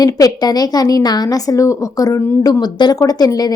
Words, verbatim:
నేను పెట్టానే కానీ నాన్న అసలు ఒక రెండు ముద్దలు కూడా తినలేదు.